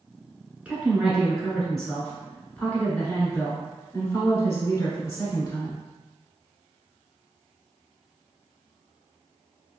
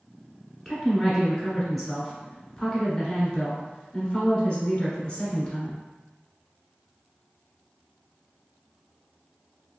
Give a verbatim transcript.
Captain Wragge recovered himself, pocketed the handbill, and followed his leader for the second time.